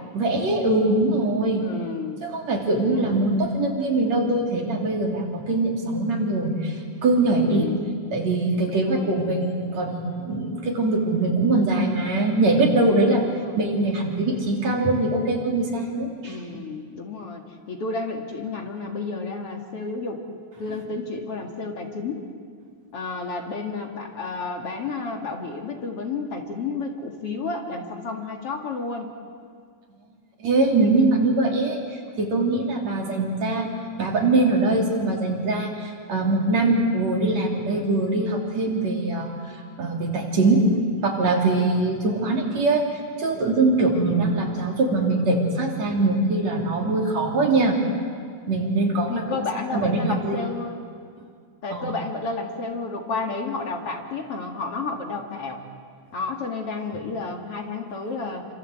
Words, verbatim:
Vẽ chứ, ừ, đúng rồi. Ừm. Chứ không phải, kiểu như là, muốn tốt cho nhân viên mình đâu. Tôi thấy là bây giờ bà có kinh nghiệm sáu năm rồi, cứ nhảy đi. Tại vì cái kế hoạch của mình còn cái công việc của mình cũng còn dài mà. Nhảy biết đâu đấy là mình nhảy hẳn cái vị trí cao hơn thì ok hơn thì sao? Ừm, đúng rồi. Thì tôi đang định chuyển ngành luôn nè, bây giờ đang là sale giáo dục. Tôi đang tính chuyển qua làm sale tài chính. Ờ, là bên à, bạ- à, bán à, bảo hiểm với tư vấn tài chính với cổ phiếu á, làm song song hai job đó luôn. Ê, nếu như mà như vậy ấy, thì tôi nghĩ là bà dành ra, bà vẫn nên ở đây xong bà dành ra ờ, một năm vừa đi làm ở đây vừa đi học thêm về ờ, ờ, về tài chính hoặc là về chứng khoán này kia ấy. Chứ tự dưng kiểu mình đang làm giáo dục mà mình nhảy một phát sang nhiều khi là nó hơi khó ấy nha. Mình nên có Thì hoạch cơ định bản sẵn là là mình vẫn định là làm làm sale gì. thôi. Tại Ờ, cơ bản vẫn là làm sale thôi, rồi qua đấy họ đào tạo tiếp mà, họ nói họ vẫn đào tạo. Đó cho nên đang nghĩ là hai tháng tới là